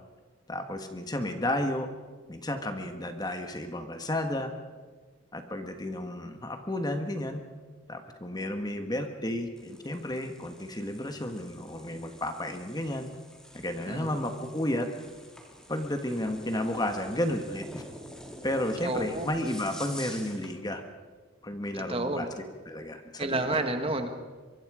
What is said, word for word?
Tapos minsan may dayo, minsan kami dadayo sa ibang kalsada. At pagdating ng hapunan, ganyan. Tapos kung meron may birthday, eh, siyempre, konting selebrasyon, o may magpapainom, ganyan. Gano'n na naman, mapupuyat. Pagdating ng kinabukasan, ganun ulit. Pero siyempre, Oo. maiiba pag meron yung liga. Pag may laro ng Totoo. basketball talaga. Kailangan ano,